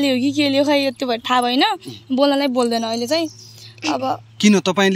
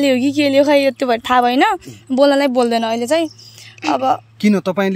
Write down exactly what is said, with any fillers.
हो कि के लियो खै यो त्यो थाहा भएन बोल्नलाई बोल्दैन अहिले चाहिँ अब किन तपाईले